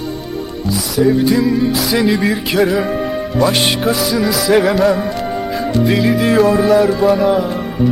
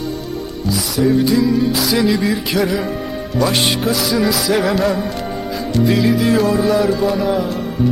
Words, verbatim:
Sevdim seni bir kere, başkasını sevemem. Deli diyorlar bana,